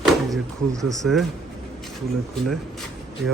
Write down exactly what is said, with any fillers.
এই যে খুলতেছে খুলে খুলে